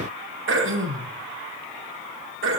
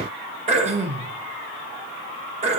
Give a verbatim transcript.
(no speech)